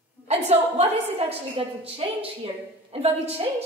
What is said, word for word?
And so what is it actually that we change here? And when we change